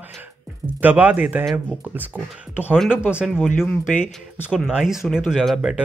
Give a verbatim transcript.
दबा देता है वोकल्स को। तो हंड्रेड परसेंट वॉल्यूम पे उसको ना ही सुने तो ज़्यादा बेटर